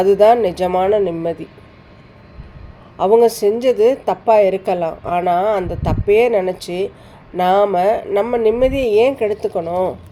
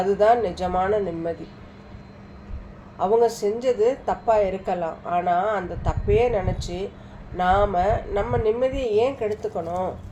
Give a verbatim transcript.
அதுதான் நிஜமான நிம்மதி. அவங்க செஞ்சது தப்பாக இருக்கலாம், ஆனால் அந்த தப்பையே நினச்சி நாம் நம்ம நிம்மதியை ஏன் கெடுத்துக்கணும்?